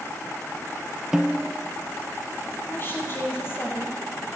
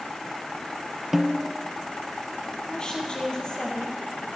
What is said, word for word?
Question J seven.